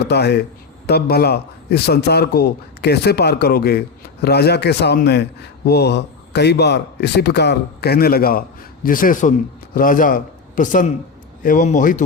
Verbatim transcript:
करता है तब भला इस संसार को कैसे पार करोगे। राजा के सामने वो कई बार इसी प्रकार कहने लगा, जिसे सुन राजा प्रसन्न एवं मोहित